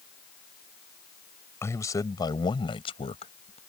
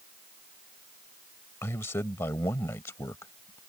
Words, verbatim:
I have said by one night's work.